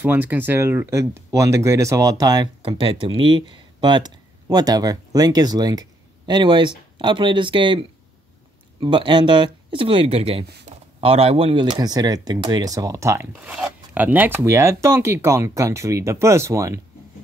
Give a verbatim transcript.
one's considered one of the greatest of all time compared to me, but whatever. Link is Link. Anyways, I played this game, but and uh, it's a really good game. Although I wouldn't really consider it the greatest of all time. Up next, we have Donkey Kong Country, the first one.